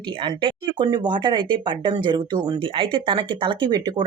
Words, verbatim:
అంటే కొన్ని వాటర్ అయితే పడ్డం జరుగుతూ ఉంది. అయితే తనకి తలకి పెట్టుకోవడం